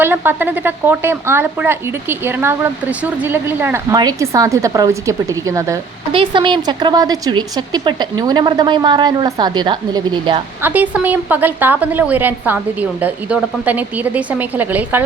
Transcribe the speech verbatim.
കൊല്ലം, പത്തനംതിട്ട, കോട്ടയം, ആലപ്പുഴ, ഇടുക്കി, എറണാകുളം, തൃശൂർ ജില്ലകളിലാണ് മഴയ്ക്ക് സാധ്യത പ്രവചിക്കപ്പെട്ടിരിക്കുന്നത്. അതേസമയം ചക്രവാത ചുഴി ശക്തിപ്പെട്ട് ന്യൂനമർദ്ദമായി മാറാനുള്ള സാധ്യത നിലവിലില്ല. അതേസമയം പകൽ താപനില ഉയരാൻ സാധ്യതയുണ്ട്. ഇതോടൊപ്പം തന്നെ തീരദേശ മേഖലകളിൽ